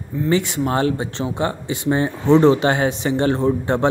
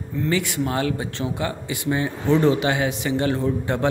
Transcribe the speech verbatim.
mix माल बच्चों का, इसमें हुड होता है, सिंगल हुड, डबल